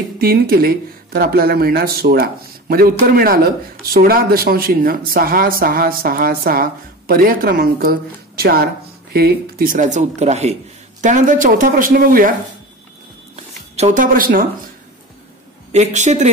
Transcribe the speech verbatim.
तीन केले तर आपल्याला मिळणार सोळा. म्हणजे उत्तर मिळालं सोळा दशांश चिन्ह सहा सहा सहा सहा. पर्याय क्रमांक चार हे तिसऱ्याचं उत्तर आहे. त्यानंतर चौथा प्रश्न बघूया. चौथा प्रश्न एकशे